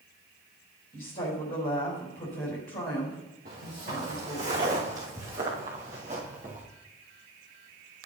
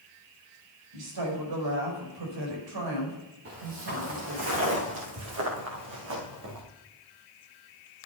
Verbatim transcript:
He stifled a laugh of prophetic triumph.